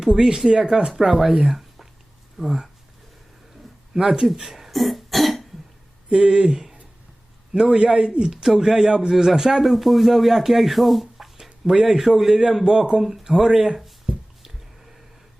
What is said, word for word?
Повісти, яка справа є. О. Значить, і, ну, я, то вже я буду за себе повідав, як я йшов, бо я йшов лівим боком гори.